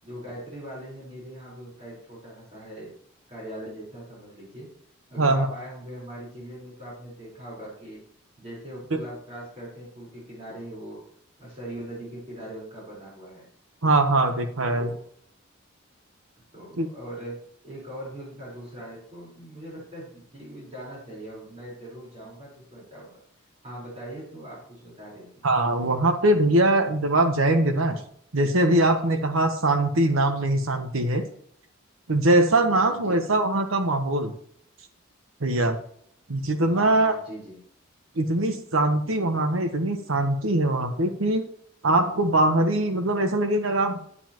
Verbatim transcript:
जो गायत्री वाले हैं मेरे यहाँ भी उनका एक छोटा-सा है कार्यालय जैसा समझ लीजिए। अगर आप हाँ। आए होंगे हमारे जिले में तो आपने देखा होगा कि जैसे वो पुल आप क्रॉस करते हैं, पुल के किनारे वो अ, सरयू नदी के किनारे उनका बना हुआ है। हाँ, हाँ, देखा है। तो ठीक। और एक और भी उनका दूसरा है, तो मुझे लगता है जी जाना चाहिए और मैं ज़रूर जाऊँगा तो इस बार जाऊँगा। हाँ, बताइए तो आप कुछ बता रहे थे? हाँ, वहां पे भैया जब आप जाएंगे ना, जैसे अभी आपने कहा शांति, नाम में ही शांति है, तो जैसा नाम जी। वैसा वहां का माहौल भैया। जितना हाँ, जी, जी। इतनी शांति वहां है, इतनी शांति है वहां पे कि आपको बाहरी मतलब ऐसा लगेगा, अगर आप